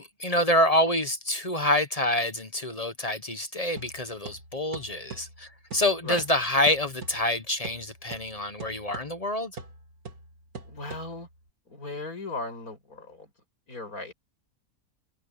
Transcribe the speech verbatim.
You know, there are always two high tides and two low tides each day because of those bulges. So, does Right. the height of the tide change depending on where you are in the world? Well, where you are in the world, you're right.